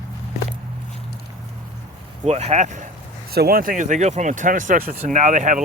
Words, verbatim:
what happened. So one thing is they go from a ton of structure to now they have a